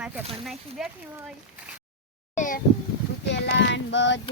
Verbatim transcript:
માથે પણ નાખી બેઠી હોય ઉકેલાન બધી